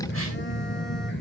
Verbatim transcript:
(no speech)